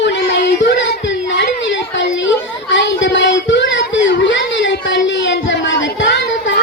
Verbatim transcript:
மூணு மைல் தூரத்தில் நடுநிலை பள்ளி, ஐந்து மைல் தூரத்தில் உயர்நிலை பள்ளி என்ற மகத்தான